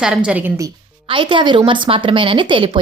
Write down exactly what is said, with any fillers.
ప్రచారం జరిగింది. అయితే అవి రూమర్స్ మాత్రమేనని తేలిపోయింది.